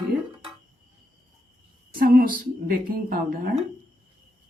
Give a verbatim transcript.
চামচ baking powder